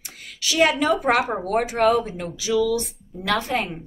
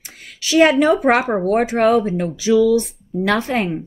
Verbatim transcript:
She had no proper wardrobe, no jewels, nothing.